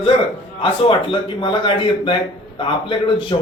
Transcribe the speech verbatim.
जर असं वाटलं की मला गाडी येत नाही तर आपल्याकडे